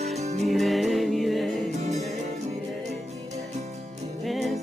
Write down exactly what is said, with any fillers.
nire nire nire nire nire nire